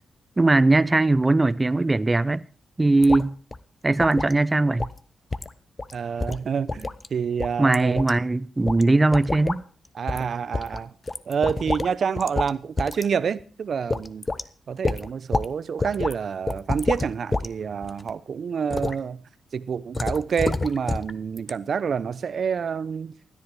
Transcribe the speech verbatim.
Nhưng mà Nha Trang thì vốn nổi tiếng với biển đẹp ấy, thì tại sao bạn chọn Nha Trang vậy? Ờ, thì à, ngoài ngoài lý do vừa trên ấy. à, à, à, à. Ờ, thì Nha Trang họ làm cũng khá chuyên nghiệp ấy, tức là có thể là có một số chỗ khác như là Phan Thiết chẳng hạn thì à, họ cũng ờ, dịch vụ cũng khá ok, nhưng mà mình cảm giác là nó sẽ